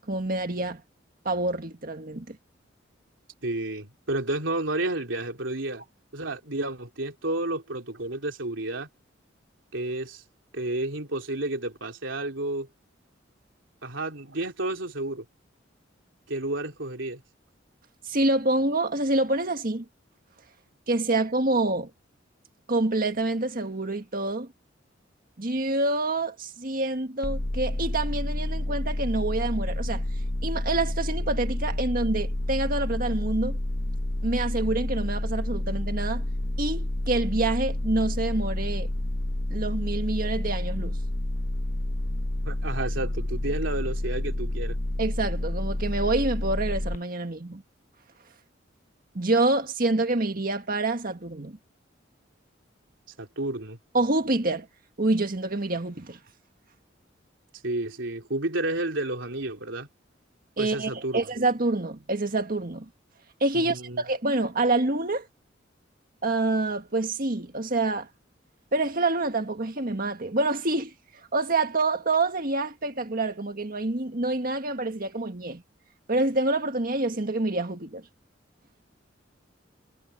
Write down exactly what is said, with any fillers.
como me daría pavor literalmente. Sí, pero entonces no, no harías el viaje, pero diga, o sea, digamos, tienes todos los protocolos de seguridad, es, es imposible que te pase algo, ajá, tienes todo eso seguro. ¿Qué lugar escogerías? Si lo pongo, o sea, si lo pones así, que sea como completamente seguro y todo, yo siento que, y también teniendo en cuenta que no voy a demorar, o sea, ima- en la situación hipotética en donde tenga toda la plata del mundo, me aseguren que no me va a pasar absolutamente nada y que el viaje no se demore los mil millones de años luz. Ajá, exacto, tú tienes la velocidad que tú quieras. Exacto, como que me voy y me puedo regresar mañana mismo. Yo siento que me iría para Saturno Saturno. o Júpiter. Uy, yo siento que me iría a Júpiter. Sí, sí, Júpiter es el de los anillos, ¿verdad? O Eh, ese es ese Saturno. es Saturno, ese es Saturno. Es que yo siento Mm, que, bueno, a la luna, ah, pues sí, o sea, pero es que la luna tampoco es que me mate. Bueno, sí, o sea, todo, todo sería espectacular, como que no hay, ni- no hay nada que me parecería como ñe. Pero si tengo la oportunidad, yo siento que me iría a Júpiter.